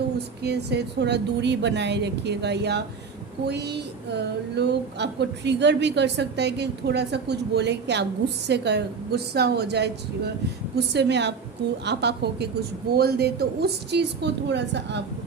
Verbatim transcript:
तो उसके से थोड़ा दूरी बनाए रखिएगा। या कोई लोग आपको ट्रिगर भी कर सकता है कि थोड़ा सा कुछ बोले कि आप गुस्से कर गुस्सा हो जाए, गुस्से में आपको आप आप होके कुछ बोल दे, तो उस चीज़ को थोड़ा सा आप